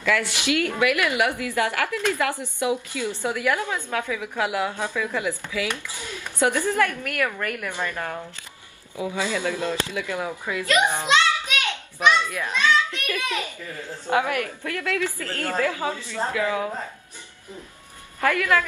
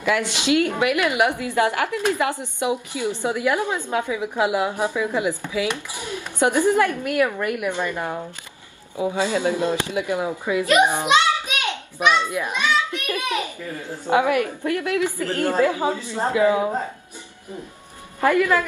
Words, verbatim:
Guys, she, Raylan loves these dolls. I think these dolls are so cute. So the yellow one is my favorite color. Her favorite color is pink. So this is like me and Raylan right now. Oh, her hair look low. She looking a little crazy you now. You slapped it! But Stop yeah. It. All right, put your babies to eat. They're hungry, girl. How you not